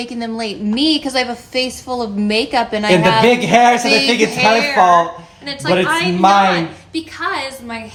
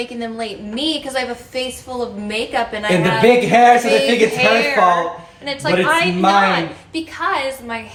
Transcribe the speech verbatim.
making them late. Me, because I have a face full of makeup and I and have the big hair, so they think it's her fault. And it's like, I'm not, because my